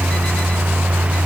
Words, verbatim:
(no speech)